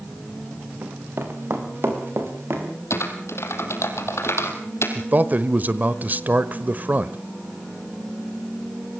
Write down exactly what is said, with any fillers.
He thought that he was about to start from the front.